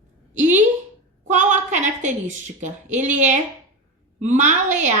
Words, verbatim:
E qual a característica? Ele é maleável.